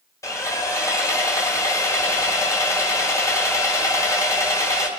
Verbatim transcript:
(no speech)